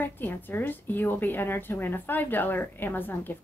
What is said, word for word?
correct answers, you will be entered to win a five dollar Amazon gift